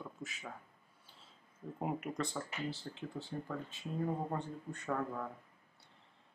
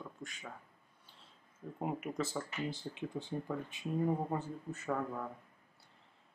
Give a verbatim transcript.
para puxar. Eu, como estou com essa pinça aqui, estou sem palitinho, não vou conseguir puxar agora.